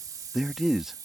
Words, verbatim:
There it is.